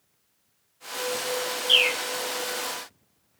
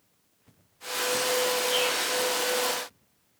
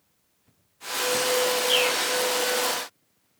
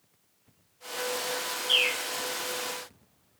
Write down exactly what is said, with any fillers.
(no speech)